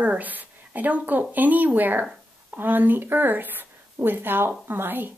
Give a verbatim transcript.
earth. I don't go anywhere on the earth without my